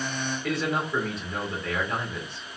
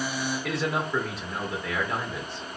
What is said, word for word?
It is enough for me to know that they are diamonds.